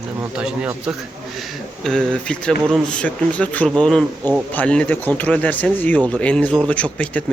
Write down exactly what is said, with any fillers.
montajını yaptık. Ee, filtre borumuzu söktüğümüzde turbonun o palini de kontrol ederseniz iyi olur. Elinizi orada çok bekletmeyin.